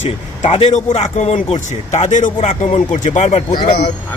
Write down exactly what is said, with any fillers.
তাদের ওপর আক্রমণ করছে তাদের ওপর আক্রমণ করছে বারবার প্রতিবাদ